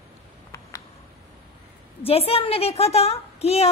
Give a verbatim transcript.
जैसे हमने देखा था कि